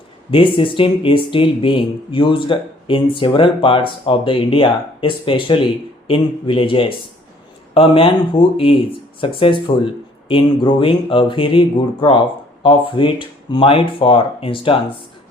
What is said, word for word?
This system is still being used in several parts of the India, especially in villages. A man who is successful in growing a very good crop of wheat might, for instance,